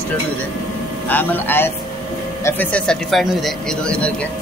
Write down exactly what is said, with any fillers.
ಇದೆ. ಆಮೇಲೆ I F S S ಸರ್ಟಿಫೈಡ್ನೂ ಇದೆ ಇದು ಇದಕ್ಕೆ.